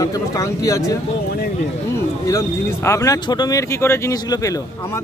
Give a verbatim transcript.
আংটি আছে, আপনার ছোট মেয়ের কি করে জিনিসগুলো পেলো?